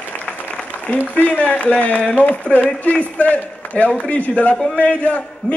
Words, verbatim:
Infine le nostre registe e autrici della commedia